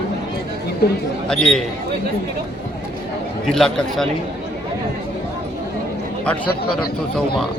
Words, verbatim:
આજે જિલ્લા કક્ષાની અડસઠમા રથોત્સવમાં